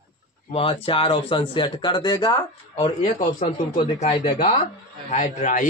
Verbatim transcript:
वहाँ चार option set कर देगा और एक ऑप्शन तुमको दिखाई देगा हाइड्राइड।